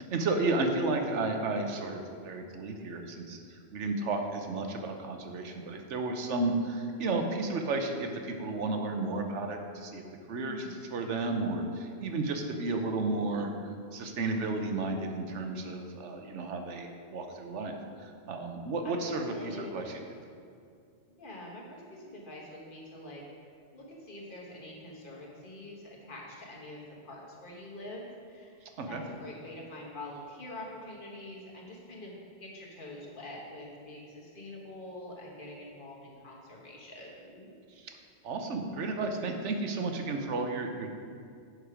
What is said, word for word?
And so, yeah, I feel like I I sort of buried the lead here since we didn't talk as much about conservation, but if there was some, you know, piece of advice you'd give to people who wanna learn more about it to see if the career is for them or even just to be a little more sustainability minded in terms of, uh, you know, how they walk through life, um, what what's sort of a piece of advice you'd give? Yeah, my first piece of advice would be to like look and see if there's any conservancies attached to any of the parks where you live. Okay. That's a great way to find volunteer opportunities and just kind of get your toes wet with being sustainable and getting involved in conservation. Awesome. Great advice. Thank thank you so much again for all your your